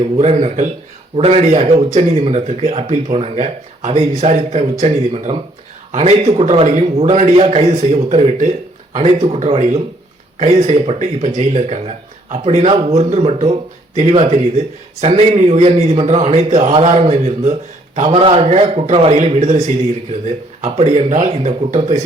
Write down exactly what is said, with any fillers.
உறவினர்கள் உடனடியாக உச்சநீதிமன்றத்திற்கு அப்பீல் போனாங்க. அதை விசாரித்த உச்சநீதிமன்றம் அனைத்து குற்றவாளிகளையும் உடனடியாக கைது செய்ய உத்தரவிட்டு அனைத்து குற்றவாளிகளும் கைது செய்யப்பட்டு இப்போ ஜெயிலில் இருக்காங்க. அப்படின்னா ஒன்று மட்டும் தெளிவாக தெரியுது, சென்னை உயர் நீதிமன்றம் அனைத்து ஆதாரங்களிலிருந்து தவறாக குற்றவாளிகளை விடுதலை செய்து இருக்கிறது. அப்படி என்றால் இந்த குற்றத்தை